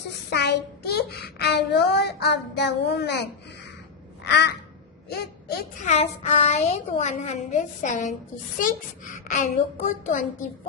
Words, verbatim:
society and role of the woman. Uh, it, it has ayat one hundred seventy-six and ruku twenty-four.